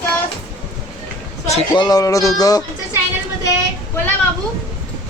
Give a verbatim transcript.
शिकवायला लावलं तुझं चॅनल मध्ये. बोला बाबू.